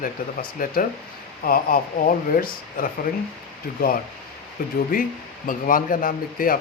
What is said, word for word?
Letter, the first letter of all words referring to God. तो जो भी भगवान का नाम लिखते हैं